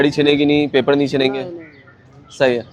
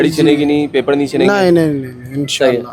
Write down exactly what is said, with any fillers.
छनेगी नहीं, पेपर नहीं छनेगी? नहीं नहीं नहीं इंशाल्लाह।